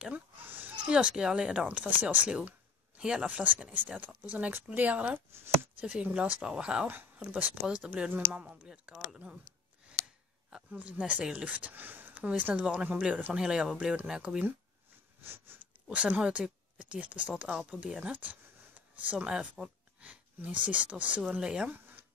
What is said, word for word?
flaskan. Jag ska göra likadant fast jag slog hela flaskan istället. Och sen exploderade det. Så jag fick en glasvarva här. Och det började spruta blod. Min mamma blev helt galen. Hon, ja, hon fick nästan i luft. Hon visste inte var den kom blodet från. Hela jag var blodet när jag kom in. Och sen har jag typ ett jättestort ärr på benet. Som är från min systers son Liam.